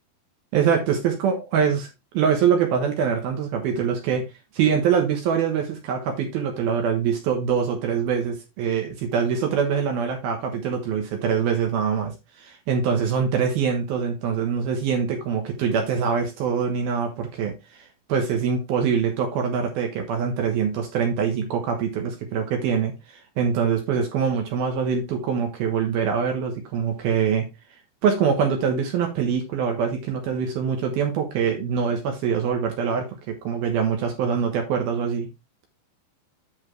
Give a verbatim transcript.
Exacto, es que es como, es, lo, eso es lo que pasa al tener tantos capítulos, que si bien te lo has visto varias veces, cada capítulo te lo habrás visto dos o tres veces. Eh, si te has visto tres veces la novela, cada capítulo te lo viste tres veces nada más. Entonces son trescientos, entonces no se siente como que tú ya te sabes todo ni nada, porque pues es imposible tú acordarte de que pasan trescientos treinta y cinco capítulos que creo que tiene. Entonces pues es como mucho más fácil tú como que volver a verlos y como que pues como cuando te has visto una película o algo así que no te has visto en mucho tiempo, que no es fastidioso volvértelo a ver porque como que ya muchas cosas no te acuerdas o así.